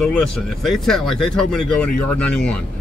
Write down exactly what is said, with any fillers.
So listen, if they tell, like they told me to go into yard ninety-one,